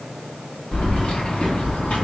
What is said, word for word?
(no speech)